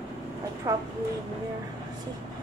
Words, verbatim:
I propped it in there. See?